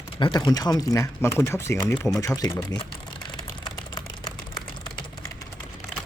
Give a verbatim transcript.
แล้วแต่คนชอบจริงนะบางคนชอบเสียงแบบนี้ผมมาชอบเสียงแบบนี้